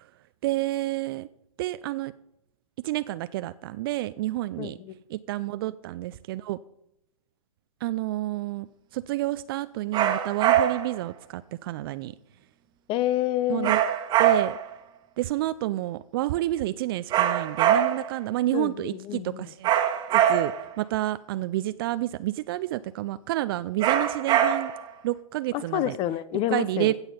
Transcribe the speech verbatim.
でであのいちねんかんだけだったんで日本うんに一旦戻ったんですけど、あのー卒業した後にまたワーホリビザを使ってカナダにうん。戻っえー、て、でその後もワーホリビザいちねんしかないんで、なんだかんだ、まあ、日うん本と行き来とかしつつ、またあのビジタービザビジタービザっていうか、まあ、カナダのビザなしで半ろっかげうん。あ、つまでそうですよね。入1れ回ますよ。で入れ